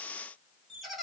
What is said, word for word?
(no speech)